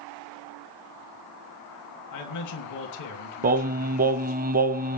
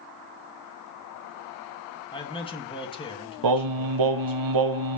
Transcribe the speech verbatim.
I've mentioned Voltaire. Boom, boom, boom.